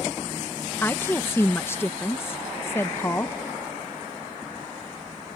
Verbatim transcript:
I can't see much difference, said Paul.